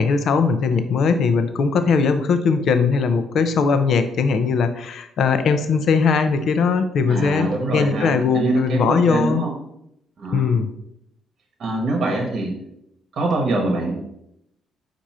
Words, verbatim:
Ngày thứ Sáu mình thêm nhạc mới thì mình cũng có theo dõi một số chương trình hay là một cái show âm nhạc chẳng hạn như là, ờ, "Em Xinh Say Hi" này kia đó, thì mình sẽ À, đúng nghe rồi những ha, bài kiểu buồn như rồi mình bỏ karaoke, đúng vô. hông? Ờ. Ừm. Ờ, nếu vậy á thì có bao giờ mà bạn